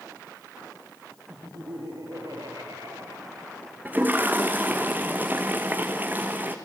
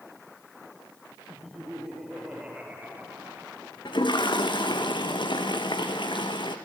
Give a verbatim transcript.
(no speech)